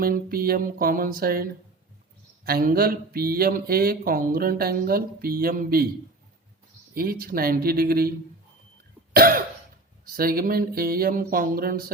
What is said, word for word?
in P M common side, angle P M A congruent angle P M B each ninety degree, segment A M congruent